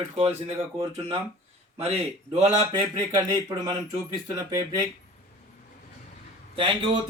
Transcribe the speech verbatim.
పెట్టుకోవాల్సిందిగా కోరుచున్నాం. మరి డోలా ఫేబ్రిక్ అండి ఇప్పుడు మనం చూపిస్తున్న ఫేబ్రిక్. Thank you.